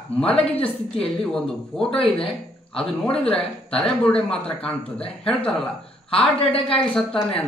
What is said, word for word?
ಮಲಗಿದ ಸ್ಥಿತಿಯಲ್ಲಿ ಒಂದು ಫೋಟೋ ಇದೆ, ಅದು ನೋಡಿದರೆ ತಲೆಬುರುಡೆ ಮಾತ್ರ ಕಾಣ್ತದೆ. ಹೇಳ್ತಾರಲ್ಲ ಹಾರ್ಟ್ ಅಟ್ಯಾಕ್ ಆಗಿ ಸತ್ತಾನೆ ಅಂತ.